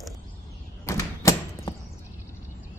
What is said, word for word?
(no speech)